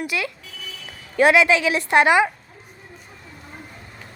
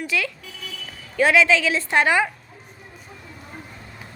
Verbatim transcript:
ఎవరైతే గెలుస్తారో